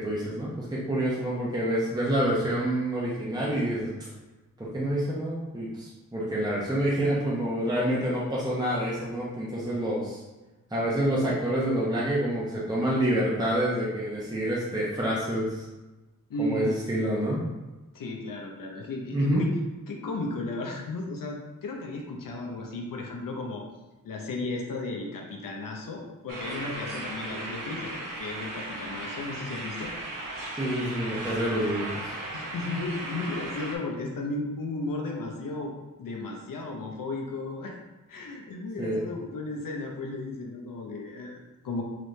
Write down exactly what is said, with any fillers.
Lo dices, ¿no? Pues qué curioso, ¿no? Porque ves, ves la versión original y dices, ¿por qué no dice nada? Y pues, porque en la versión original, pues no, realmente no pasó nada de eso, ¿no? Entonces los, a veces los actores de doblaje como que se toman libertades de que decir, este, frases como ese Mm, estilo, ¿no? sí, claro, claro. Es, que es que Ujú. muy, qué cómico, la verdad. ¿No? O sea, creo que había escuchado algo así, por ejemplo, como la serie esta del Capitanazo, porque hay uno que hace también la voz de Krillin, que es del Capitanazo, no sé si has visto. Sí, sí, sí, me acuerdo de los dibujos. Es muy, muy gracioso porque es también un humor demasiado, demasiado homofóbico. Es muy Sí. gracioso porque una escena pues le dice, ¿no? Como que, eh, como